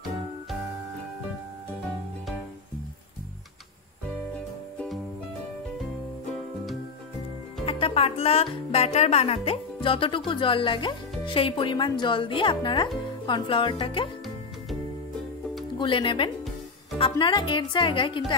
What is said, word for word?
একটা পাতলা ব্যাটার বানাতে যতটুকু জল লাগে সেই পরিমাণ জল দিয়ে আপনারা কর্নফ্লাওয়ারটাকে গুলে নেবেন। আপনারা এর জায়গায় কিন্তু